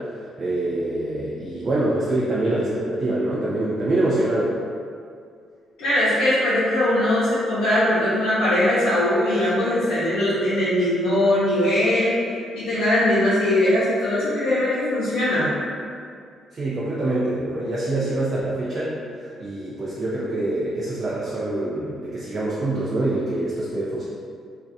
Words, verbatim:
eh, y bueno, estoy también a la expectativa, ¿no? También, también emocionado. Claro, es que después de que uno se ponga de acuerdo con la pareja, esa obvia, pues estén en los, en el mismo nivel y tengan las mismas ideas y todo eso, créeme que funciona. Sí, completamente, ¿no? Y así ha sido hasta la fecha. Y pues yo creo que esa es la razón de que sigamos juntos, ¿no? Y de que esto esté funcionando.